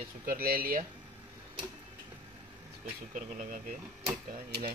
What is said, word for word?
sugar ले लिया, इसको शुगर को लगा के चेक करा, ये